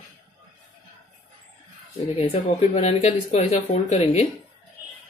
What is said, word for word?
तो देखिए ऐसा पॉकेट बनाने के बाद इसको ऐसा फोल्ड करेंगे